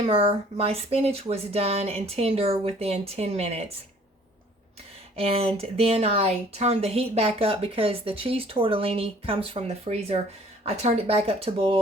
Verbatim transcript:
My spinach was done and tender within ten minutes. And then I turned the heat back up because the cheese tortellini comes from the freezer. I turned it back up to boil.